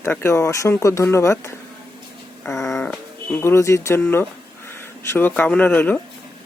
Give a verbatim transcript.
তাকে অসংখ্য ধন্যবাদ। গুরুজির জন্য শুভ কামনা রইল।